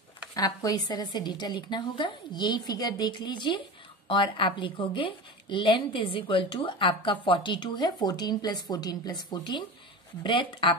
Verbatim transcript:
आपको इस तरह से डेटा लिखना होगा। यही फिगर देख लीजिए और आप लिखोगे लेंथ इज इक्वल टू आपका बयालीस है, fourteen plus fourteen plus fourteen, breath आप